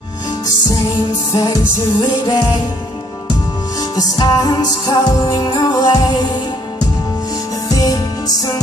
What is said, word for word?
Same face every day, the silence calling away. If it's